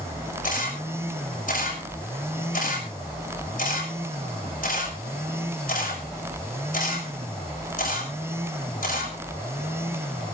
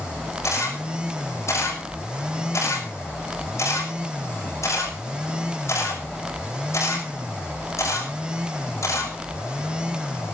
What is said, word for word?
(no speech)